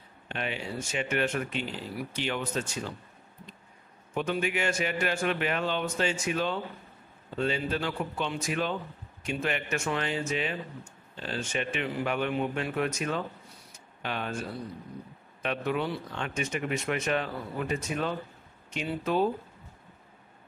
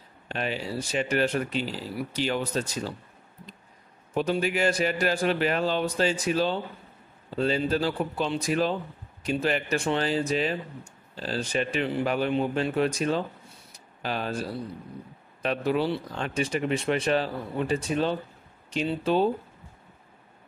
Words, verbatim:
শেয়ারটির আসলে কি কি অবস্থা ছিল। প্রথম দিকে শেয়ারটির আসলে বেহাল অবস্থায় ছিল, লেনদেনও খুব কম ছিল, কিন্তু একটা সময় যে শেয়ারটি ভালোই মুভমেন্ট করেছিল, তার দরুন আটত্রিশ টাকা বিশ পয়সা উঠেছিল, কিন্তু